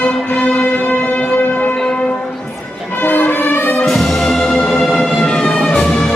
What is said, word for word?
(no speech)